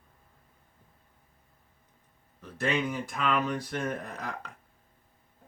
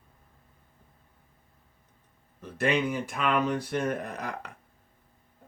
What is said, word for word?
LaDainian Tomlinson. I, I,